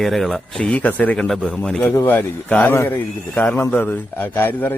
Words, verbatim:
കസേരകളാ. പക്ഷെ ഈ കസേര കണ്ട ബഹുമാനിക്കും. കാരണം കാരണം എന്താ അത് കാര്യം